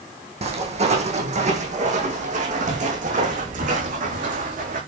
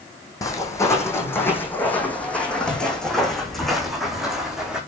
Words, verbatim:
(no speech)